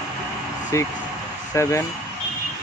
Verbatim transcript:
six seven